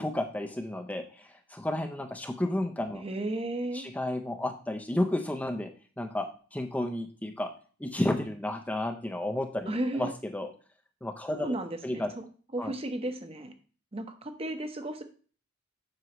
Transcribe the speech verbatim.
ぽかったりするので、そこら辺のなんか食文化のへえ。違いもあったりして、よくそんなんでなんか健康にっていうか、生きれてるんだなっていうのは思ったりもしますけど、まあ、体そうのなんですね。作りが、そこ不思はい。議ですね。なんか家庭で過ごす